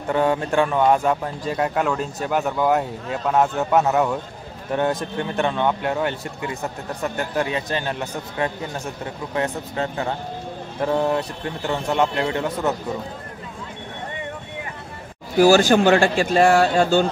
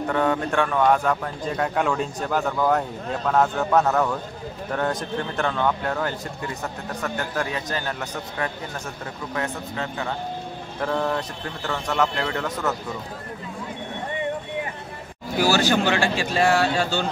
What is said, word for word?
तर मित्रांनो, आज आपण जे काय कालवडींचे बाजारभाव आहे हे आपण आज पाहणार आहोत। तर शेतकरी मित्रांनो, आपल्या रॉयल शेतकरी सत्याहत्तर सत्याहत्तर या चॅनलला सबस्क्राईब केलं नसेल तर कृपया सबस्क्राईब करा। तर शेतकरी मित्रांनो, चला आपल्या व्हिडिओला सुरुवात करू। प्युअर शंभर टक्क्यातल्या या दोन